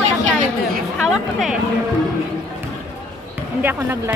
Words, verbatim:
Hawak ko, te. Hindi ako nag-live.